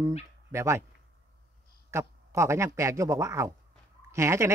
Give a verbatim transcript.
แบบว่ากับพ่อก็ยังแปลกอยู่บอกว่าเอาแหจัง